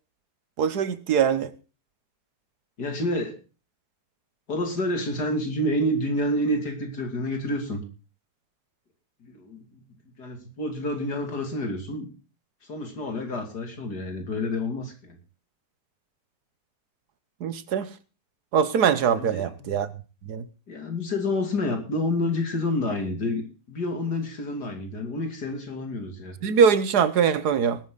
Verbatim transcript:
Boşa gitti yani. Ya şimdi orası da öyle şimdi. Sen şimdi en iyi dünyanın en iyi teknik direktörüne getiriyorsun. Yani futbolculara dünyanın parasını veriyorsun. Sonuç ne oluyor? Galatasaray şey oluyor yani. Böyle de olmaz ki yani. İşte Osimhen şampiyon yaptı ya. Yani. Yani bu sezon Osimhen yaptı. Ondan önceki sezon da aynıydı. Bir ondan önceki sezon da aynıydı. Yani on iki senedir şey olamıyoruz ya. Biz bir oyuncu şampiyon yapamıyor.